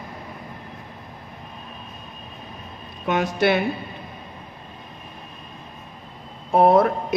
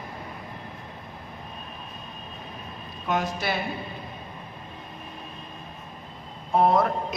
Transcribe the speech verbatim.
constant or